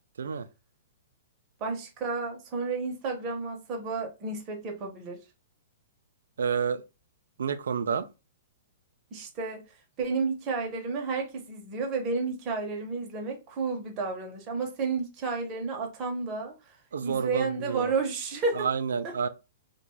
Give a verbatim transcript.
Değil mi? Başka sonra Instagram, WhatsApp'a nispet yapabilir. Ee, ne konuda? İşte benim hikayelerimi herkes izliyor ve benim hikayelerimi izlemek cool bir davranış. Ama senin hikayelerini atan da Zorba izleyen de buluyor. varoş. Aynen.